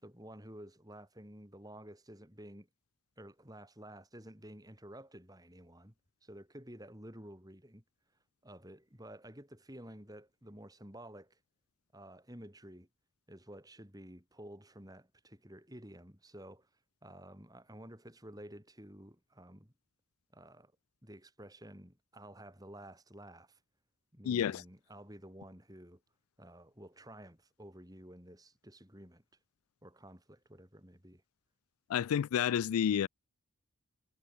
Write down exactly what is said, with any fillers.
the one who is laughing the longest isn't being, or laughs last, isn't being interrupted by anyone. So there could be that literal reading of it. But I get the feeling that the more symbolic uh, imagery is what should be pulled from that particular idiom. So um, I wonder if it's related to um, uh, the expression, I'll have the last laugh. Yes. I'll be the one who uh, will triumph over you in this disagreement or conflict, whatever it may be. I think that is the